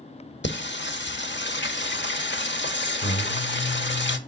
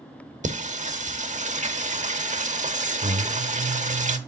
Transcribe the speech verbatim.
(no speech)